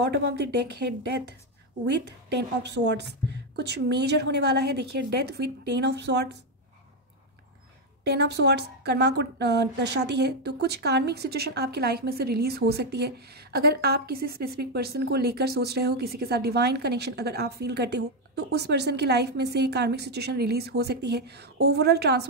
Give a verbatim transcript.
Bottom of the deck है death with ten of swords, कुछ major होने वाला है। देखिए death with ten of swords, ten of swords Karma को दर्शाती है, तो कुछ कार्मिक सिचुएशन आपकी लाइफ में से रिलीज हो सकती है। अगर आप किसी स्पेसिफिक पर्सन को लेकर सोच रहे हो, किसी के साथ डिवाइन कनेक्शन अगर आप फील करते हो, तो उस पर्सन की लाइफ में से कार्मिक सिचुएशन रिलीज हो सकती है। Overall transfer